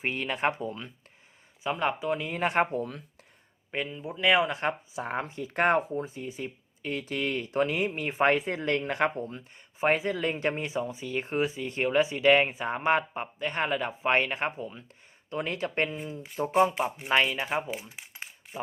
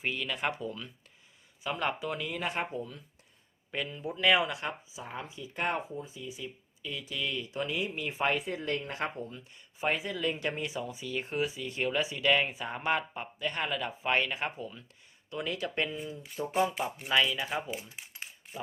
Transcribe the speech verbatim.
ฟรีนะครับผมสำหรับตัวนี้นะครับผมเป็นบูทแนลนะครับ สามขีดเก้าคูณสี่สิบ อี จี ตัวนี้มีไฟเส้นเล็งนะครับผมไฟเส้นเล็งจะมีสองสีคือสีเขียวและสีแดงสามารถปรับได้ห้าระดับไฟนะครับผมตัวนี้จะเป็นตัวกล้องปรับในนะครับผม